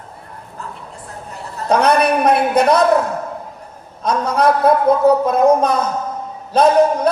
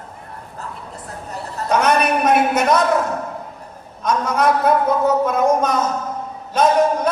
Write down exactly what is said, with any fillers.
Tanganing maingganar ang mga kapwa ko para uma, lalong